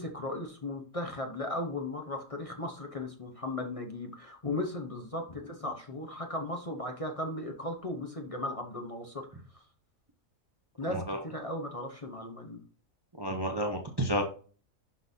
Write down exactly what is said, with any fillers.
مسك رئيس منتخب لأول مرة في تاريخ مصر كان اسمه محمد نجيب، ومسك بالظبط تسع شهور حكم مصر، وبعد كده تم إقالته ومسك جمال عبد الناصر. ناس ما كتيرة قوي ما تعرفش المعلومة دي. ما ما- لا ما كنتش عارف.